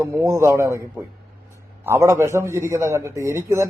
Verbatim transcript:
മൂന്ന് തവണ ഇറങ്ങിപ്പോയി. അവിടെ വിഷമിച്ചിരിക്കുന്ന കണ്ടിട്ട് എനിക്ക് തന്നെ